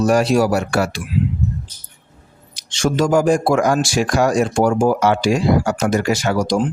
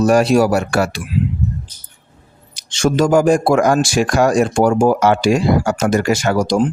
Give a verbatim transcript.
আল্লাহি ওয়া বারাকাতু। শুদ্ধভাবে কোরআন শেখা এর পর্ব আটে আপনাদেরকে স্বাগতম।